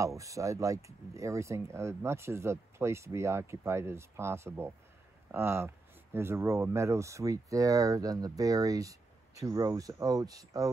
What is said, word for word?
house. I'd like everything, as much as a place to be occupied as possible. Uh, there's a row of meadow sweet there, then the berries, two rows of oats, oats.